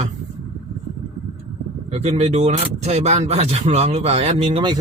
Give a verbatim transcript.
เดี๋ยวขึ้นไปดูนะครับใช่บ้านป้าจำลองหรือเปล่าแอดมินก็ไม่